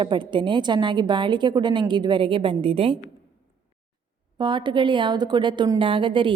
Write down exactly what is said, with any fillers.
ಇಷ್ಟಪಡ್ತೇನೆ. ಚೆನ್ನಾಗಿ ಬಾಳಿಕೆ ಕೂಡ ನನಗೆ ಇದುವರೆಗೆ ಬಂದಿದೆ. ಪಾಟ್ಗಳು ಯಾವುದು ಕೂಡ ತುಂಡಾಗದ ರೀತಿ